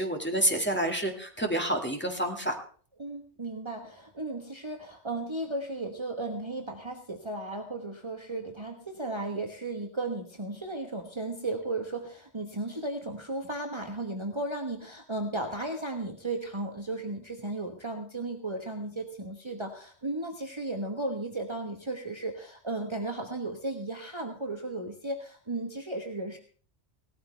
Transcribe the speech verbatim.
所以我觉得写下来是特别好的一个方法。嗯，明白。嗯，其实，嗯，第一个是也就呃，你可以把它写下来，或者说是给它记下来，也是一个你情绪的一种宣泄，或者说你情绪的一种抒发吧。然后也能够让你，嗯，表达一下你最常就是你之前有这样经历过的这样的一些情绪的。嗯，那其实也能够理解到你确实是，嗯，感觉好像有些遗憾，或者说有一些，嗯，其实也是人生